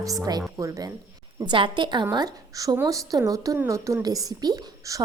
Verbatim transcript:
subscribe করবেন, যাতে আমার সমস্ত নতুন নতুন রেসিপি